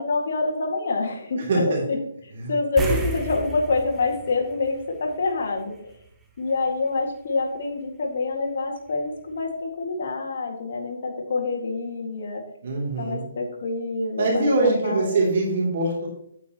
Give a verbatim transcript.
nove horas da manhã. Se você precisa de alguma coisa mais cedo, meio que você tá ferrado. E aí eu acho que aprendi também a levar as coisas com mais tranquilidade, né? Nem tanta correria, ficar mais Uhum. tranquilo, Mas e mais hoje que calmo. você vive em Porto